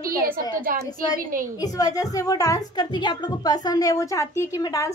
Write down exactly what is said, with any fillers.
ये सब तो जानती भी नहीं, इस वजह से वो डांस करती कि आप लोग को पसंद है, वो चाहती है कि मैं डांस